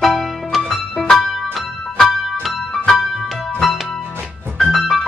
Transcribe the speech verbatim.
(no speech)